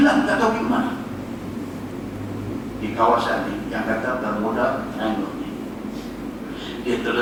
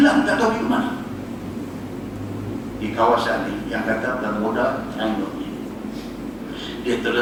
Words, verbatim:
Hilang, tak tahu di mana. Di kawasan ini yang kata Bermuda Triangle. Dia